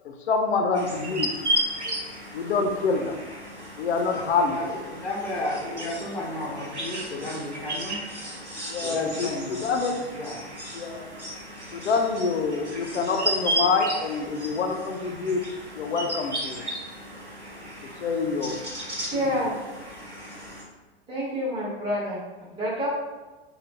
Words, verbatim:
If someone runs to you, we don't kill them. We are not harmless. Sudan, you, you can open your mind, and if you want to contribute, you're welcome to, to say your. Yeah. Thank you, my brother. Brother.